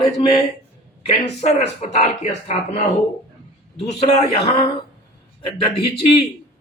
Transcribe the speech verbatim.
College में cancer अस्पताल की स्थापना हो। दूसरा, यहाँ दधीची